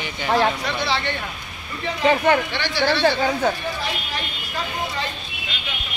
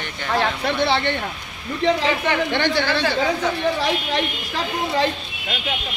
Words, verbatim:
Sir थोड़ा आगे, हाँ sir sir Karan sir Karan sir Karan sir right right stop from right.